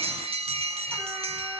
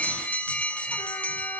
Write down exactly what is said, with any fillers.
(no speech)